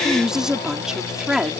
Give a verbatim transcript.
uses a bunch of threads